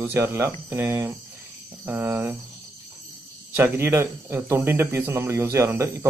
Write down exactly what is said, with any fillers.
Use ചെയ്യാറില്ല. പിന്നെ ചകിരിയുടെ തൊണ്ടിന്റെ piece നമ്മൾ യൂസ് ചെയ്യാറുണ്ട്. ഇപ്പൊ